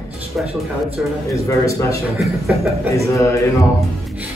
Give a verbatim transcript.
Special character is very special. He's uh, you know,